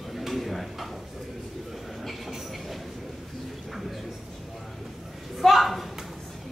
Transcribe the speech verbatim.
Scott!